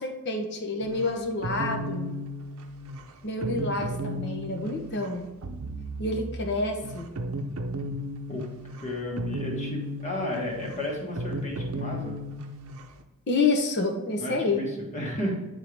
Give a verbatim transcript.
serpente, ele é meio azulado, meio lilás também, ele é bonitão. E ele cresce. O Kami é tipo... Ah, é, é, parece uma serpente com asa. Isso, esse aí. É